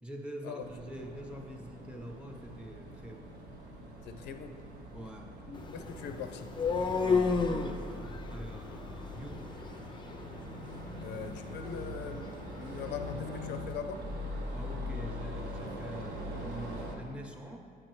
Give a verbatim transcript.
J'ai déjà, j'ai déjà visité là-bas, c'était très bon. C'est très bon. Ouais. Où est-ce que tu es parti? Oh euh, Tu peux me, me raconter ce que tu as fait là-bas? Ah ok, j'ai fait un échange.